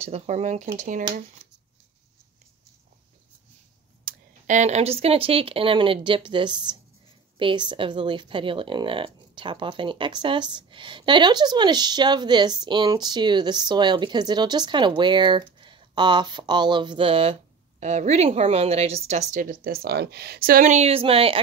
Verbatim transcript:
to the hormone container. And I'm just going to take and I'm going to dip this base of the leaf petiole in that. Tap off any excess. Now I don't just want to shove this into the soil because it'll just kind of wear off all of the uh, rooting hormone that I just dusted this on. So I'm going to use my